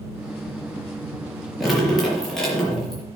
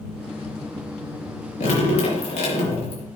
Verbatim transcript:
(no speech)